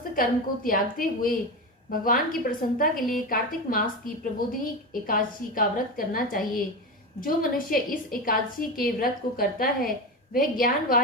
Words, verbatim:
कर्म को त्यागते हुए भगवान की प्रसन्नता के लिए कार्तिक मास की प्रबोधिनी एकादशी का व्रत करना चाहिए। जो मनुष्य इस एकादशी के व्रत को करता है वह ज्ञानवान